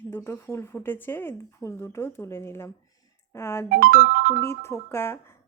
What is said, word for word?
দুটো ফুল ফুটেছে, ফুল দুটো তুলে নিলাম। আর দুটো ফুলই থোকা,